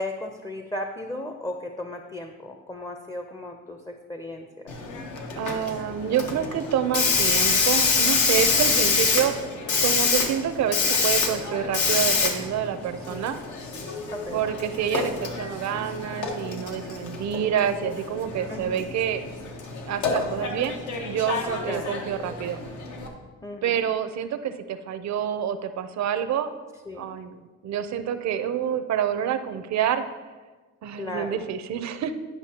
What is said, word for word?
construir rápido o que toma tiempo? ¿Cómo ha sido como tus experiencias? Ah, yo creo que toma tiempo. No sé, es que al principio como que siento que a veces se puede construir rápido dependiendo de la persona, Ok. porque si ella le está echando ganas y no dice mentiras y así como que se ve que hace las cosas bien, yo creo que lo confío rápido. Ujú. Pero siento que si te falló o te pasó algo, Sí, ay no, yo siento que, uy, para volver a confiar, ay, es bien claro. difícil.